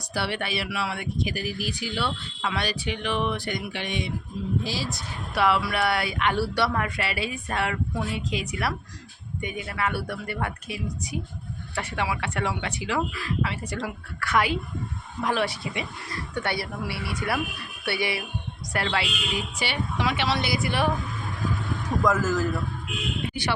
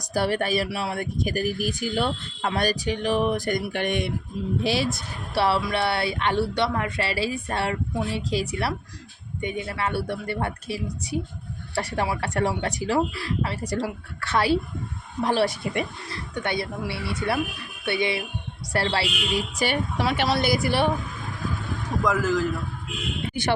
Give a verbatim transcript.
আসতে হবে, তাই জন্য আমাদেরকে খেতে দিয়ে দিয়েছিল। আমাদের ছিল সেদিনকারে ভেজ, তো আমরা আলুর দম আর ফ্রায়েড রাইস আর পনির খেয়েছিলাম। তো এই যেখানে আলুর দম দিয়ে ভাত খেয়ে নিচ্ছি, তার সাথে আমার কাঁচা লঙ্কা ছিল, আমি কাঁচা লঙ্কা খাই, ভালোবাসি খেতে, তো তাই জন্য নিয়ে নিয়েছিলাম। তো এই যে স্যার বাইক দিয়ে দিচ্ছে। তোমার কেমন লেগেছিলো? খুব ভালো লেগেছিলো। সব